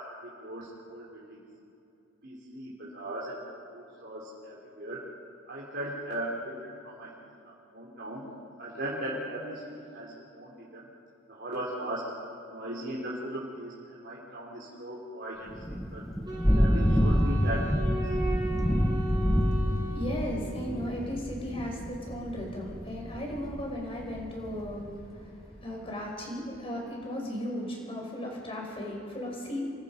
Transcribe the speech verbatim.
big roads, old buildings, busy bazaars, and food stalls everywhere. I felt uh, different from my uh, hometown. I learned that every city has its own rhythm. Lahore was fast, noisy, and the full of taste, and my town is slow, quiet, and simple. Traveling showed me that difference. Yes, you know, every city has its own rhythm. And I remember when I went to um, uh, Karachi, uh, it was huge, uh, full of traffic, full of sea